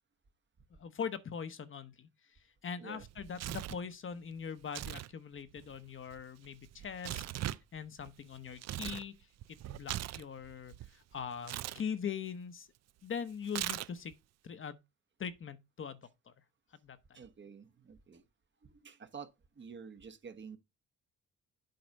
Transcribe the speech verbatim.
uh, for the poison only. And Yes. after that, the poison in your body accumulated on your maybe chest and something on your key. It blocked your uh, key veins. Then you'll need to seek tre- uh, treatment to a doctor at that time. Okay. Okay. I thought you're just getting